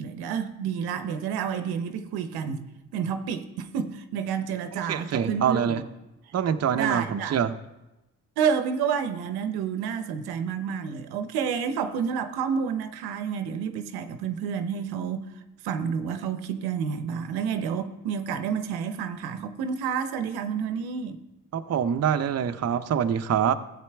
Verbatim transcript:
เลยเด้อดีละเดี๋ยวจะได้เอาไอเดียนี้ไปคุยกันเป็นท็อปิกในการเจรจาโอเคโอเคกับเอาเเลยเลยต้องเอนจอยแน่นได้อนผมได้ เชื่อเออปิงก็ว่าอย่างนั้นนะดูน่าสนใจมากๆเลยโอเคงั้นขอบคุณสำหรับข้อมูลนะคะยังไงเดี๋ยวรีบไปแชร์กับเพื่อนๆให้เขาฟังดูว่าเขาคิดได้ยังไงบ้างแล้วไงเดี๋ยวมีโอกาสได้มาแชร์ให้ฟังค่ะขอบคุณค่ะสวัสดีค่ะคุณโทนี่ครับผมได้เลยเลยครับสวัสดีครับ